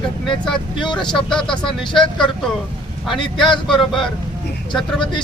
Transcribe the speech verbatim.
घटनेचा तीव्र शब्दात असा निषेध करतो आणि त्याचबरोबर छत्रपती